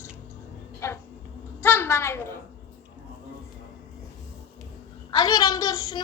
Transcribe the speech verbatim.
Evet. Tam bana göre. Alıyorum, dur şunu.